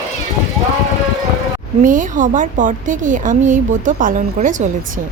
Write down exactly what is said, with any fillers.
মেয়ে হবার পর থেকেই আমি এই ব্রত পালন করে চলেছি।